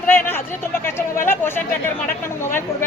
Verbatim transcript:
ಹಾಜರಿ ತುಂಬಾ ಕಷ್ಟ mobile Poshan tracker ಮಾಡಕ್ ನಮಗೆ ಮೊಬೈಲ್ ಕೊಡ್ಬೇಕು.